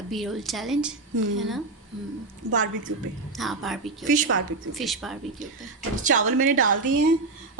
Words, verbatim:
B role challenge, है ना, barbecue पे। हाँ barbecue, fish barbecue, fish barbecue पे। चावल मैंने डाल दिए हैं